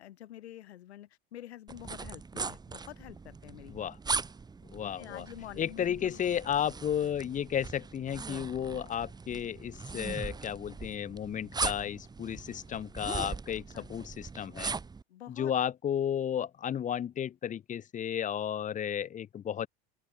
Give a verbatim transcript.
अ, जब मेरे हस्बैंड मेरे हस्बैंड बहुत हेल्प करते हैं, बहुत हेल्प करते हैं मेरी। वाह! वाह, जैसे वाह! आज एक मॉर्निंग में तरीके से आप ये कह सकती हैं कि वो आपके इस अ, क्या बोलते हैं मोमेंट का, इस पूरे सिस्टम का आपका एक सपोर्ट सिस्टम है, जो बहुत आपको अनवांटेड तरीके से और एक बहुत